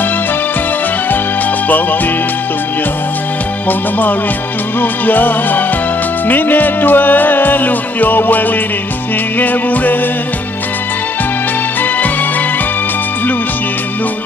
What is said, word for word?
အပေါင်းသေးဆုံးညာမောင်နှမတွေသူတို့ကြားမင်းနဲ့တွဲလို့ပြောဝဲလေးတွေဆင်ခဲ့ဘူးတဲ့